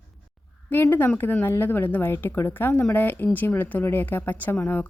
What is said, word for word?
വീണ്ടും നമുക്കിത് നല്ലതുപോലെ ഒന്ന് വഴറ്റി കൊടുക്കാം. നമ്മുടെ ഇഞ്ചിയും വെളുത്തുള്ളിയുടെയൊക്കെ പച്ചമണമൊക്കെ